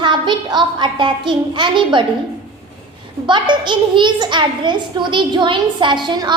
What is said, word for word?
habit of attacking anybody, but in his address to the joint session of